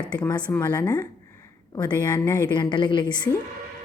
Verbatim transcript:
కార్తీక మాసం వలన ఉదయాన్నే ఐదు గంటలకు లెగిసి